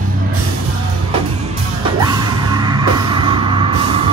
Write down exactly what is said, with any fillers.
(no speech)